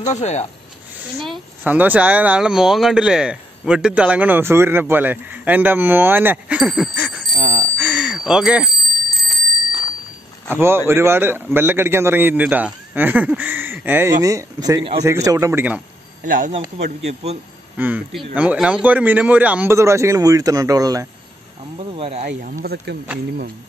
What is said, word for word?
സന്തോഷമായ നാളെ മോൻ കണ്ടില്ലേ വെട്ടിത്തിളങ്ങണു സൂര്യനെ പോലെ എന്റെ മോനെ. ഓക്കെ, അപ്പൊ ഒരുപാട് ബെല്ലൊക്കെ അടിക്കാൻ തുടങ്ങിയിട്ടുണ്ട് കേട്ടാ. ഏ ഇനി സൈക്കിൾ ചവിട്ടാൻ പിടിക്കണം. അല്ല അത് നമുക്ക് പഠിപ്പിക്കാം. ഇപ്പൊ നമുക്കൊരു മിനിമം ഒരു അമ്പത് പ്രാവശ്യം വീഴ്ത്തണം കേട്ടോ. ഉള്ളേ അമ്പത് പോരാ, അമ്പതൊക്കെ മിനിമം.